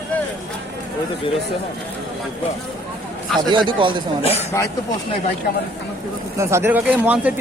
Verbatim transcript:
ওই তো বের হচ্ছে না সাদিয়া ওদি কল দিছে মানে বাইক তো পোস্ট নাই বাইক আমার না সাদিয়ার কাকে মন